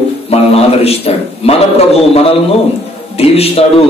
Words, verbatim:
మనల్ని ఆదరిస్తాడు. మన ప్రభువు మనల్ని దీవిస్తాడు.